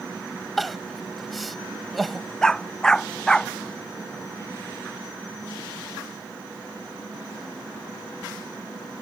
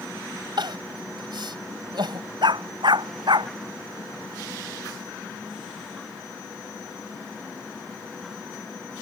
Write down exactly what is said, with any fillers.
(no speech)